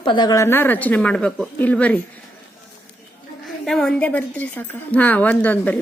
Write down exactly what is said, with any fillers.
ಪದಗಳನ್ನ ರಚನೆ ಮಾಡ್ಬೇಕು. ಇಲ್ಲಿ ಬರಿ ಒಂದೇ ಬರಿದ್ರಿ ಸಾಕ. ಹಾ ಒಂದೊಂದ್ ಬರಿ.